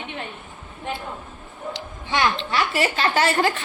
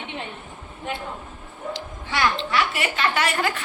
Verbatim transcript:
হ্যাঁ হ্যাঁ কেক কাটা এখানে